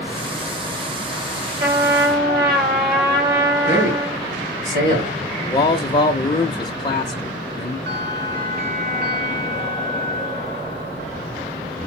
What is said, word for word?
Very sail. Walls of all the rooms was plastered.